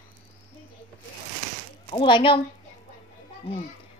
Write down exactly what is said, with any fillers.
Ông có bánh không? Ừ.